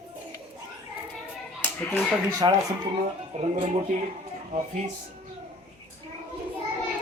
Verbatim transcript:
त्याच्यानंतर ही शाळा संपूर्ण रंगरंगोटी ऑफिस